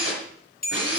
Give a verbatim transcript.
(no speech)